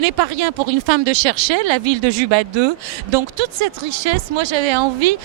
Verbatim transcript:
Ce n'est pas rien pour une femme de chercher la ville de Juba deux. Donc toute cette richesse, moi j'avais envie